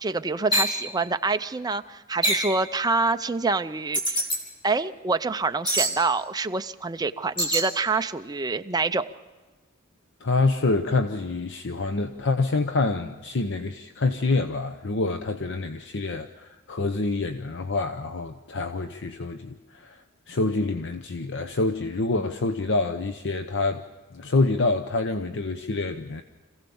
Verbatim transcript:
这个比如说他喜欢的 I P 呢，还是说他倾向于，哎，我正好能选到是我喜欢的这一款？你觉得他属于哪一种？他是看自己喜欢的，他先看系哪个看系列吧。如果他觉得哪个系列合自己眼缘的话，然后才会去收集。收集里面几呃收集，如果收集到一些他收集到他认为这个系列里面